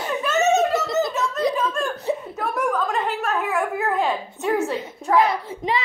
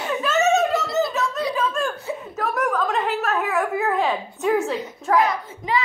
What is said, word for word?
No, no, no, don't move, don't move, don't move. Don't move. I'm going to hang my hair over your head. Seriously, try it. No.